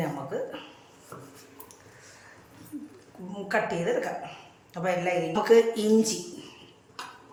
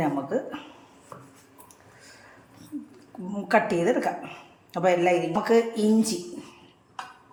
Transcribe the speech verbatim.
നമുക്ക് കട്ട് ചെയ്തെടുക്കാം. അപ്പോൾ എല്ലാം ഇത് നമുക്ക് ഇഞ്ചി